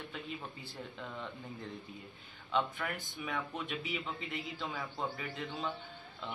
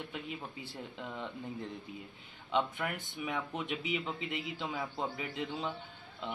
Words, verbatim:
जब तक ये पपी से नहीं दे देती है। अब फ्रेंड्स मैं आपको जब भी ये पपी देगी तो मैं आपको अपडेट दे दूंगा।